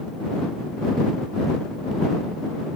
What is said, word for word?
(no speech)